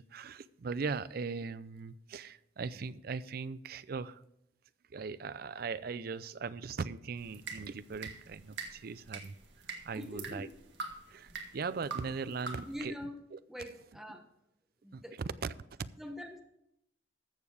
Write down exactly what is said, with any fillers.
But yeah, um, I think I think oh, I, I I just I'm just thinking in different kind of cheese, and I would like, yeah, but Netherlands. You know, wait. Uh, the, sometimes